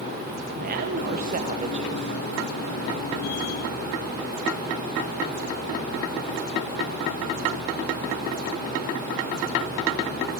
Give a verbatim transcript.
Man, we're savages.